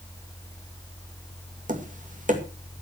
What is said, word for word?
(no speech)